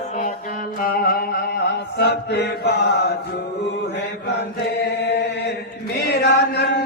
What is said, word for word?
सबके बाजू है बंधे मेरा